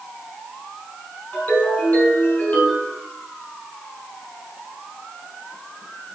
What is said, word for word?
(no speech)